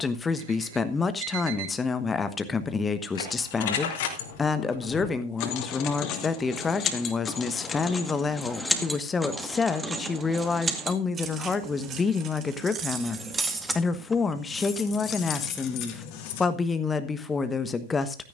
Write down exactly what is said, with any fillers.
Captain Frisbee spent much time in Sonoma after Company H was disbanded, and observing ones remarked that the attraction was Miss Fanny Vallejo. She was so upset that she realized only that her heart was beating like a trip hammer, and her form shaking like an aspen leaf, while being led before those august